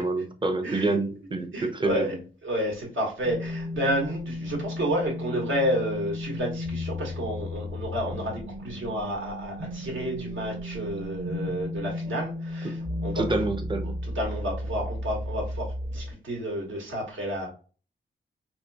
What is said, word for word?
On dit pas, mais c'est bien dit, c'est c'est très bien Ouais, dit. ouais, c'est parfait. Ben, je pense que ouais, qu'on devrait euh, suivre la discussion parce qu'on on- on aura, on aura des conclusions à, à- à tirer du match euh, de la finale. On va pouvoir, Totalement, totalement. totalement, on va pouvoir, on va, on va pouvoir discuter de, de ça après la,